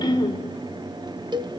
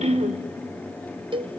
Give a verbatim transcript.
(no speech)